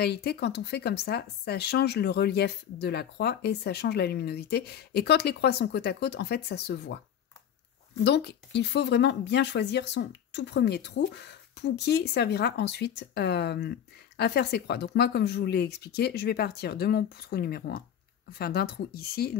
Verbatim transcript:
En réalité, quand on fait comme ça, ça change le relief de la croix et ça change la luminosité. Et quand les croix sont côte à côte, en fait, ça se voit. Donc, il faut vraiment bien choisir son tout premier trou pour qui servira ensuite euh, à faire ses croix. Donc moi, comme je vous l'ai expliqué, je vais partir de mon trou numéro un, enfin d'un trou ici.